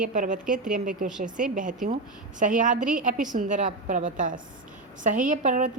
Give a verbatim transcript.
पर्वत के त्र्यंबकेश्वर से बहती हूँ। सह्याद्री अपि सुंदरा पर्वता, सह्य पर्वत